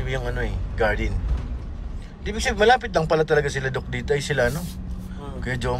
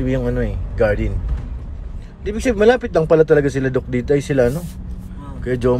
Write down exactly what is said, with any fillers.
yung ano eh, garden. Di ibig sabihin, malapit lang pala talaga sila Doc dito ay sila no? Hmm. Kaya Jom